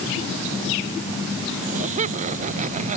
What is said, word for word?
(no speech)